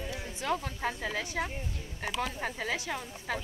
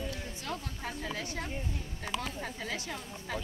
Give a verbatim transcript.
So, von Tante Lesia, von Tante Lesia und Tante